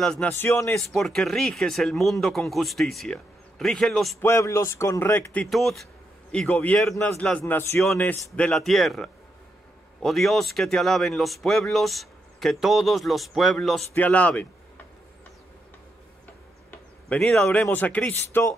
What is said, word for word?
las naciones porque riges el mundo con justicia. Rige los pueblos con rectitud y gobiernas las naciones de la tierra. Oh Dios, que te alaben los pueblos, que todos los pueblos te alaben. Venid, adoremos a Cristo,